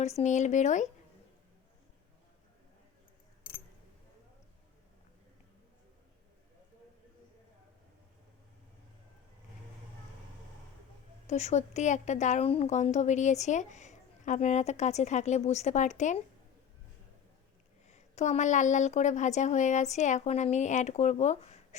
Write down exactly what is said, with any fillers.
Smell বেরোয়। তো সত্যি একটা দারুণ গন্ধ বেরিয়েছে, আপনারা তো কাছে থাকলে বুঝতে পারতেন। তো আমার লাল লাল করে ভাজা হয়ে গেছে, এখন আমি অ্যাড করব